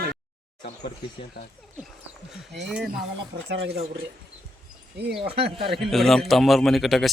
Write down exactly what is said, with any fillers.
ಸಂಪರ್ಕಿಸಿ ಅಂತ ಏ ನಾವೆಲ್ಲ ಪ್ರಚಾರ ಆಗಿದಾವ್ ಬಿಡ್ರಿ ಈ ಅಂತಾರೆ ನಮ್ಮ ತಮ್ಮರ ಮನೆ ಕಟ್ಟಕ